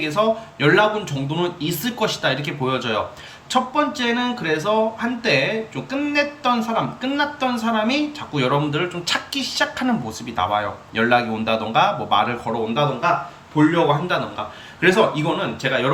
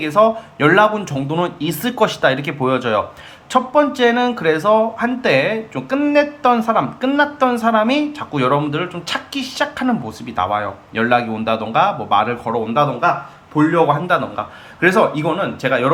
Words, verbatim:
에서 연락운 정도는 있을 것이다 이렇게 보여져요. 첫 번째는 그래서 한때 좀 끝냈던 사람, 끝났던 사람이 자꾸 여러분들을 좀 찾기 시작하는 모습이 나와요. 연락이 온다던가 뭐 말을 걸어 온다던가 보려고 한다던가. 그래서 이거는 제가 여러